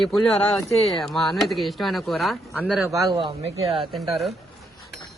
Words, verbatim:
ఈ పులిహోర వచ్చి మా అన్వితకి ఇష్టమైన కూర, అందరూ బాగా మెక్కి తింటారు.